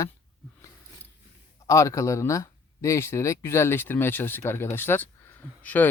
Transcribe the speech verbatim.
arkalarını değiştirerek güzelleştirmeye çalıştık arkadaşlar. Şöyle